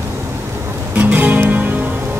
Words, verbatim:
(no speech)